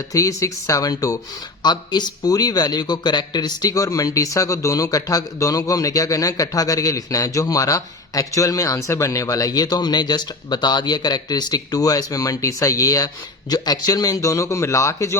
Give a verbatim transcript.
Three six seven to. अब इस पूरी वैल्यू को कैरेक्टरिस्टिक और मंटीसा को दोनों इकट्ठा दोनों को हमने क्या करना है, इकट्ठा करके लिखना है, जो हमारा एक्चुअल में आंसर बनने वाला है। ये तो हमने जस्ट बता दिया, कैरेक्टरिस्टिक टू है, इसमें मंटीसा ये है, जो एक्चुअल में इन दोनों को मिला के जो